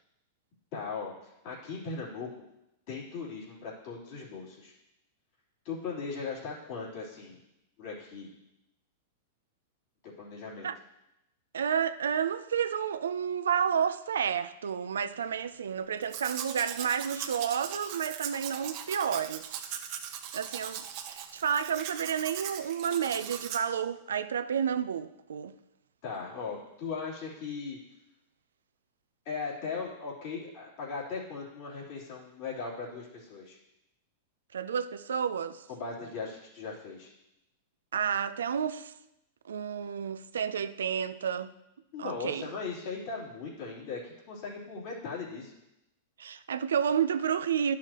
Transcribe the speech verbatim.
Tá, ó. Aqui em Pernambuco tem turismo para todos os bolsos. Tu planeja gastar quanto assim por aqui? Teu planejamento? Eu, eu não fiz um, um valor certo, mas também assim, não pretendo ficar nos lugares mais luxuosos, mas também não nos piores. Assim, eu te falar que eu não saberia nem uma média de valor aí pra Pernambuco. Tá, ó, tu acha que é até ok pagar até quanto uma refeição legal pra duas pessoas? Pra duas pessoas? Com base nas viagens que tu já fez. Ah, até uns, uns cento e oitenta. Nossa, okay. Mas isso aí tá muito ainda. Aqui tu consegue por metade disso. É porque eu vou muito pro Rio.